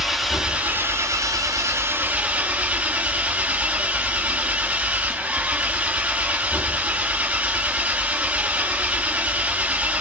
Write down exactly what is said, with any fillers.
(no speech)